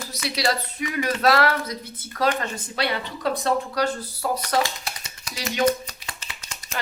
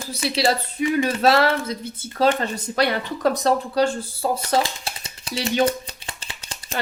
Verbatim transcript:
société là-dessus, le vin, vous êtes viticole, enfin je sais pas, il y a un truc comme ça, en tout cas je sens ça, les lions.